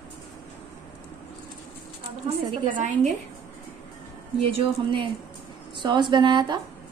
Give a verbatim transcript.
अब हम इस तरीके लगाएंगे। ये जो हमने सॉस बनाया था